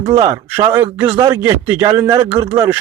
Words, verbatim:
Kızlar, kızlar gitti, gelinleri kırdılar.